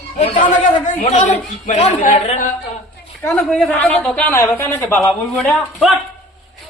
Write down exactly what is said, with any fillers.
কানা কে মনে কিক মারি কানা কই গেছে কানা তো কানা হবে কানা কে বাবা বই বড়া